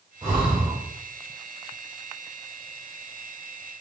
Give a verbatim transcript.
(no speech)